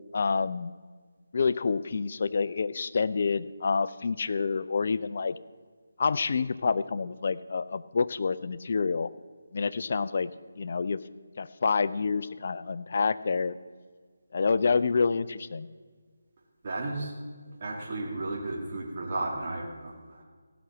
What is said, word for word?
um, really cool piece, like a, a extended uh feature, or even like I'm sure you could probably come up with like a, a book's worth of material. I mean, that just sounds like, you know, you've got five years to kind of unpack there. Uh, That would that would be really interesting. That is actually really good food for thought, and I